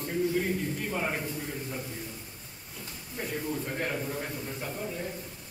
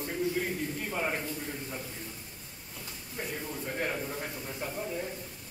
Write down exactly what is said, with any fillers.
contributi viva alla Repubblica di Salvini. Invece lui, fedele al giuramento prestato a re,